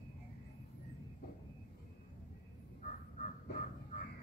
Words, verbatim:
(no speech)